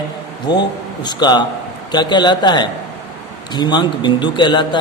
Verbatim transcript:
वो उसका क्या कहलाता है? हिमांक बिंदु कहलाता है।